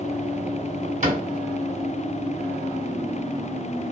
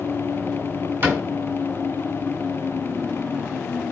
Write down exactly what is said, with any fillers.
(no speech)